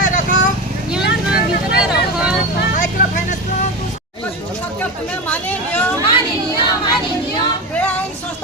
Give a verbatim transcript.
micro finance